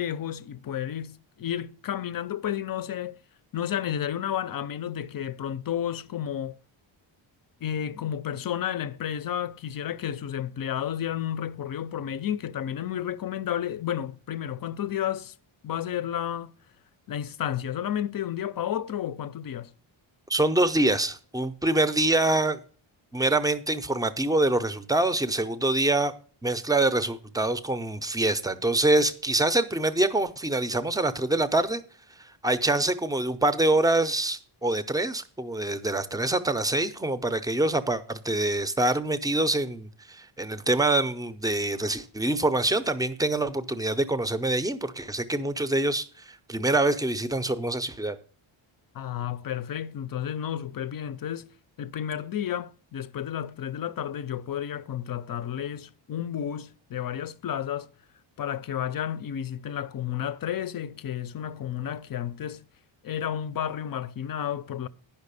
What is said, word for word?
lejos y poder ir, ir caminando, pues y no, sé, no sea necesario una van, a menos de que de pronto vos como, eh, como persona de la empresa quisiera que sus empleados dieran un recorrido por Medellín, que también es muy recomendable. Bueno, primero, ¿cuántos días va a ser la, la instancia? ¿Solamente de un día para otro o cuántos días? Son dos días. Un primer día meramente informativo de los resultados y el segundo día mezcla de resultados con fiesta. Entonces, quizás el primer día, como finalizamos a las tres de la tarde, hay chance como de un par de horas o de tres, como desde las tres hasta las seis, como para que ellos, aparte de estar metidos en, en el tema de recibir información, también tengan la oportunidad de conocer Medellín, porque sé que muchos de ellos, primera vez que visitan su hermosa ciudad. Ah, perfecto. Entonces, no, súper bien. Entonces, el primer día, después de las tres de la tarde, yo podría contratarles un bus de varias plazas para que vayan y visiten la Comuna trece, que es una comuna que antes era un barrio marginado por la